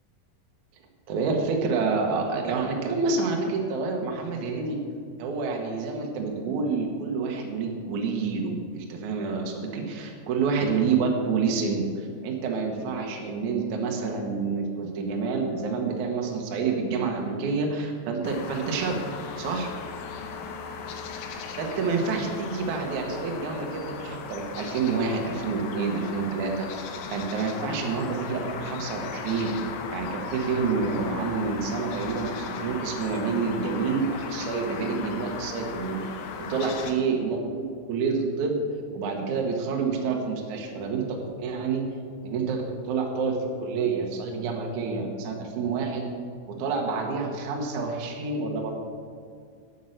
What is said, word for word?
طب هي الفكرة آه، لو هنتكلم مثلا عن فكرة تغير محمد هنيدي، هو يعني زي ما انت بتقول كل واحد وليه وليه جيله، انت فاهم يا صديقي؟ كل واحد وليه وقته وليه سنه. انت ما ينفعش ان انت مثلا كنت جمال زمان بتعمل مثلا صعيدي في الجامعة الأمريكية، فانت فانت شاب، صح؟ فانت ما ينفعش تيجي بعد يعني صعيدي في الجامعة الأمريكية طيب ألفين وواحد ألفين واثنين ألفين وثلاثة، فانت ما ينفعش النهارده تيجي ألفين وخمسة وعشرين. يعني كان في فيلم عامل من سنه تقريبا فيلم اسمه يميل الجميل، اخصائي مجال الجميل، اخصائي تجميل، طلع فيه م- كليه الطب، وبعد كده بيتخرج ويشتغل في مستشفى. طب انت يعني ان انت كنت طالع طالب في الكليه في صعيدي الجامعه الامريكيه سنه ألفين وواحد، وطالع بعديها ب خمسة وعشرين ولا